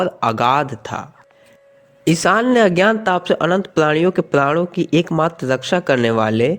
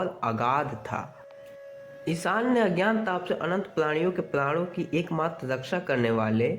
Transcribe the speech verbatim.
अगाध था। ईशान ने अज्ञान ताप से अनंत प्राणियों के प्राणों की एकमात्र रक्षा करने वाले